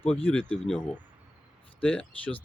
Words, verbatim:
повірити в нього, в те, що